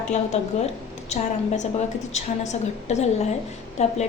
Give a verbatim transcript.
टाकला होता गर. चार आंब्याचा बघा किती छान असा घट्ट झालेला आहे. तर आपल्या